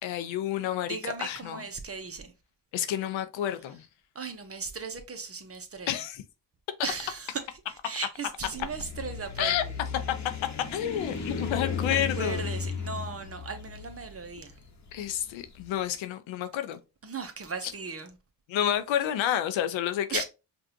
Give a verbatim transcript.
Hay una, marica. Dígame ah, cómo no. es que dice. Es que no me acuerdo. Ay, no me estrese, que esto sí me estresa. Esto sí me estresa, pero... No me acuerdo. Acuérdese. No, no, al menos la melodía. Este, no, es que no, no me acuerdo. No, qué fastidio. No me acuerdo nada, o sea, solo sé que